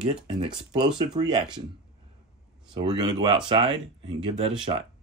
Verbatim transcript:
get an explosive reaction. So we're going to go outside and give that a shot.